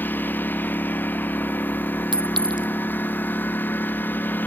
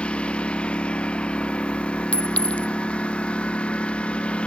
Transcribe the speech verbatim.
(no speech)